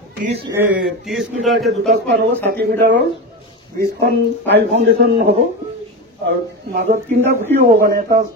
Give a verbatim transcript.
ত্ৰিশ ত্ৰিশ মিটাৰ এতিয়া দুটা স্পান হ'ব, ষাঠি মিটাৰৰ বিশখন পাইল ফাউণ্ডেশ্যন হ'ব আৰু মাজত তিনিটা খুঁটি হ'ব, মানে এটা